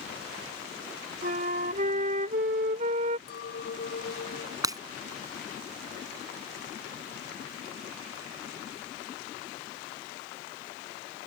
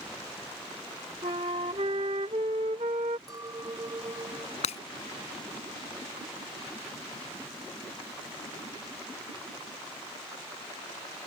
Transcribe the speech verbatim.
(no speech)